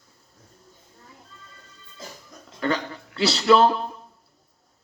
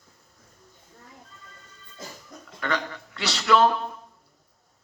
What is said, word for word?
Krishna